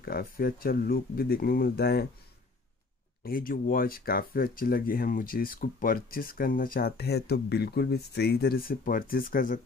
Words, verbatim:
काफ़ी अच्छा लुक भी देखने को मिलता है। ये जो वॉच काफ़ी अच्छी लगी है मुझे, इसको परचेस करना चाहते हैं तो बिल्कुल भी सही तरह से परचेस कर सकते